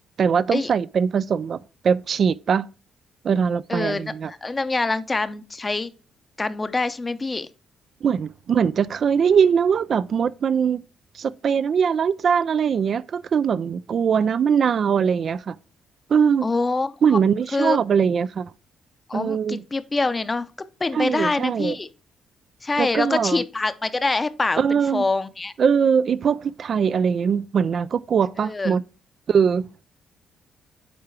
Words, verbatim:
แต่ว่าต้องเอ้ยใส่เป็นผสมแบบแบบฉีดปะเวลาเราเออไปอะไรอย่างเงี้ยน้ำเอ้ยน้ำยาล้างจานมันใช้กันมดได้ใช่ไหมพี่เหมือนเหมือนจะเคยได้ยินนะว่าแบบมดมันสเปรย์น้ำยาล้างจานอะไรอย่างเงี้ยก็คือแบบกลัวน้ำมะนาวอะไรอย่างเงี้ยค่ะเออโอ้เหมือนมันไม่ชคืออบอะไรอย่างเงี้ยค่ะเออ๋ออกินเปรี้ยวๆเนี่ยเนาะก็เป็นใช่ไปได้ใช่นะพี่ใช่แล้วก็ แล้วก็ฉีดปากมันก็ได้ให้ปากเออมันเป็นฟองเนี้ยเออไอพวกพริกไทยอะไรเงี้ยเหมือนนางก็กลัวเอปะมดอ เออ